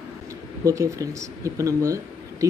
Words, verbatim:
okay friends, இப்போ நம்ம D